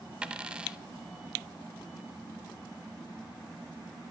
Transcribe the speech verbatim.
(no speech)